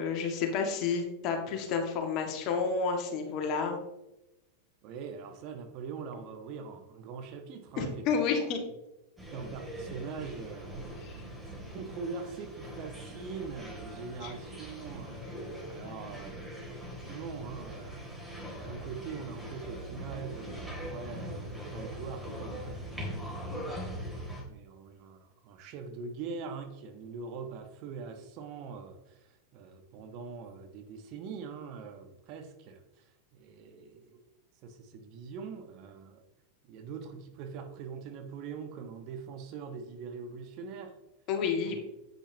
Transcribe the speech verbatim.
Heu, je sais pas si tu as plus d'informations à ce niveau-là? Oui, alors ça, Napoléon, là, on va ouvrir un un grand chapitre, hein, effectivement. Oui. C'est un personnage, heu, controversé qui fascine, heu, les générations, heu, alors, heu, effectivement, hein, heu, d'un côté, on a un peu cette image, heu, ouais, on va pas le voir comme un mais un un un chef de guerre, hein, qui a mis l'Europe à feu et à sang, heu heu, pendant, heu, des décennies, hein, heu, presque et ça, c'est cette vision. Heu, il y a d'autres qui préfèrent présenter Napoléon comme un défenseur des idées révolutionnaires. Oui.